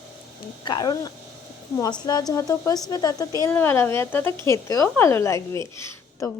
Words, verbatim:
কারণ মশলা যত কষবে তত তেল বার হবে আর তত খেতেও ভালো লাগবে। তো